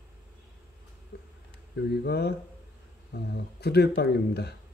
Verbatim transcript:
여기가 어, 구들방입니다.